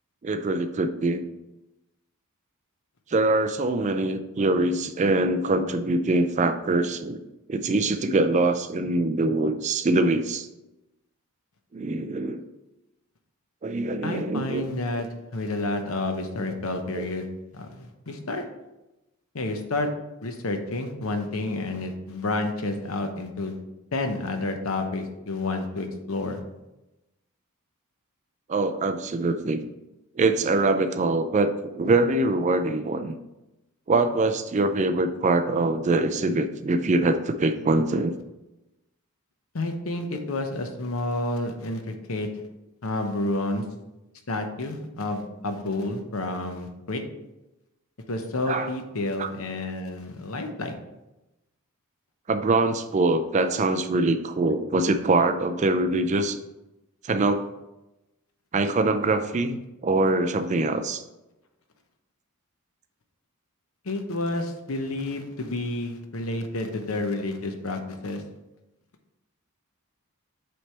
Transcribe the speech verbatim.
It really could be. There are so many theories and contributing factors. It's easy to get lost in the woods, in the weeds. I find that with a lot of historical periods, uh, you start, yeah, you start researching one thing and it branches out into ten other topics you want to explore. Oh, absolutely. It's a rabbit hole, but very rewarding one. What was your favorite part of the exhibit if you had to pick one thing? I think it was a small, intricate uh, bronze statue of a bull from Crete. It was so detailed and lifelike. A bronze bull, that sounds really cool. Was it part of the religious kind of iconography or something else? It was believed to be related to their religious practices.